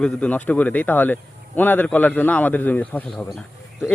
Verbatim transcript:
যদি নষ্ট করে দেয় তাহলে ওনাদের কলার জন্য আমাদের জমির ফসল হবে না।